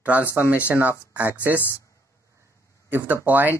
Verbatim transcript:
transformation of axis. If the point